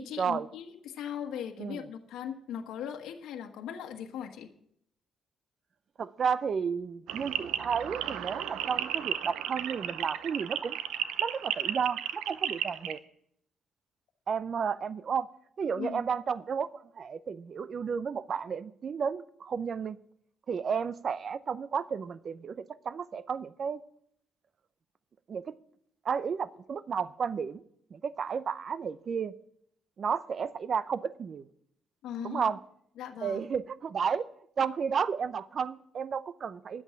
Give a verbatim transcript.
Chị Rồi, nghĩ sao về cái việc ừm, độc thân? Nó có lợi ích hay là có bất lợi gì không hả chị? thực ra thì như chị thấy thì nếu mà trong cái việc độc thân thì mình làm cái gì nó cũng nó rất là tự do, nó không có bị ràng buộc. Em ờ, em hiểu không? Ví dụ Ừ. như em đang trong một cái mối quan hệ tìm hiểu yêu đương với một bạn để em tiến đến hôn nhân đi, thì em sẽ trong cái quá trình mà mình tìm hiểu thì chắc chắn nó sẽ có những cái những cái à, ý là những cái bất đồng quan điểm, những cái cãi vã này kia, nó sẽ xảy ra không ít thì nhiều, Ờ, đúng không? dạ Thì vâng. đấy, trong khi đó thì em độc thân, em đâu có cần phải